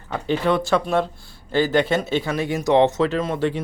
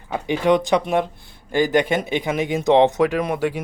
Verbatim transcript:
আর এটা হচ্ছে আপনার এই দেখেন এখানে কিন্তু অফ হোয়াইটের মধ্যে কিন্তু